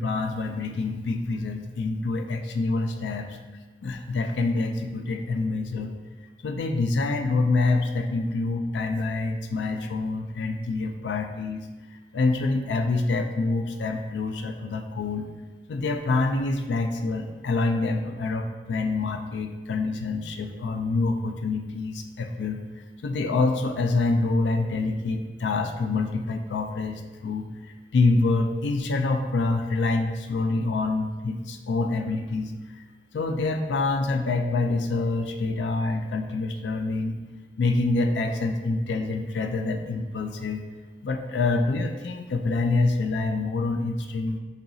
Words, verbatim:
plans by breaking big visions into actionable steps that can be executed and measured. So they design roadmaps that include timelines, milestones, and clear priorities, ensuring every step moves them closer to the goal. So their planning is flexible, allowing them to adapt when market conditions shift or new opportunities appear. So they also assign role and delegate tasks to multiply progress through teamwork instead of uh, relying solely on its own abilities. So their plans are backed by research, data, and continuous learning, making their actions intelligent rather than impulsive. But uh, do you think the millennials rely more on instinct